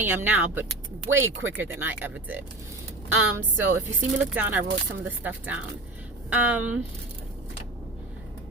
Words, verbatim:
I am now, but way quicker than I ever did. Um, so if you see me look down, I wrote some of the stuff down. Um,